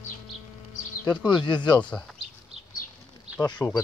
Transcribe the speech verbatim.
Ты откуда здесь взялся? Пошел.